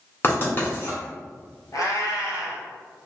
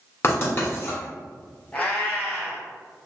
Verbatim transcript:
(no speech)